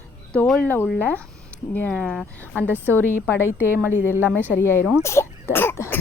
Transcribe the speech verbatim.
தோலில் உள்ள அந்த சொறி படை தேமல் இது எல்லாமே சரியாயிரும்.